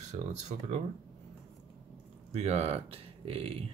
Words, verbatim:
So let's flip it over. We got a